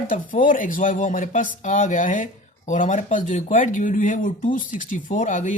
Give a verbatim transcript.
तब four x Y वो हमारे पास आ गया है और हमारे पास जो रिक्वायर्ड की वैल्यू है वो टू सिक्सटी फोर आ गई।